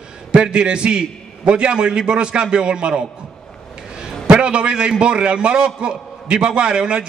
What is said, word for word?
per dire sì, votiamo il libero scambio col Marocco, però dovete imporre al Marocco di pagare una